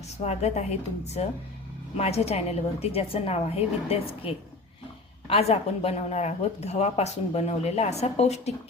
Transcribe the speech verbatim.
स्वागत आहे तुमचं माझ्या चॅनलवरती, ज्याचं नाव आहे विद्याज केक। आज आपण बनवणार आहोत गव्हापासून बनवलेला असा पौष्टिक